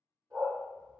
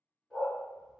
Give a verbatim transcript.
(no speech)